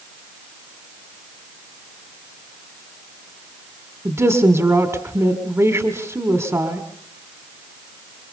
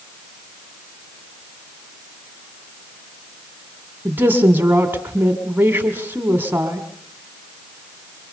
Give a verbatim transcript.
The Dissons are out to commit racial suicide.